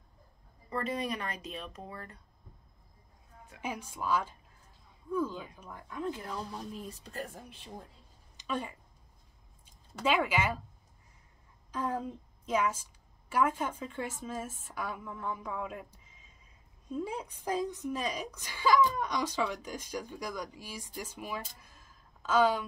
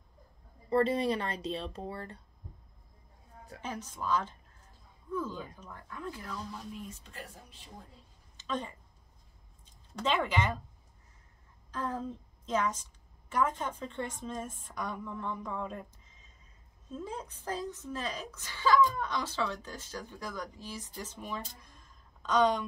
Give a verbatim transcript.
We're doing an idea board. And slide. Ooh, yeah. Look like I'm gonna get on my knees because I'm short. Okay. There we go. Um, yeah, I got a cup for Christmas. Um, my mom bought it. Next thing's next. I'm gonna start with this just because I used this more. Um,